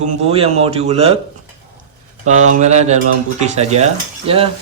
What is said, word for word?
Bumbu yang mau diulek bawang merah dan bawang putih saja ya.